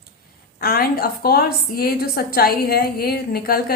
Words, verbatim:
end of course ये जो सच्चाई है ये निकल कर